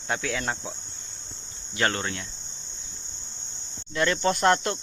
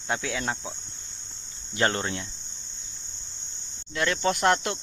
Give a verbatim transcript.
tapi enak kok jalurnya. Dari pos satu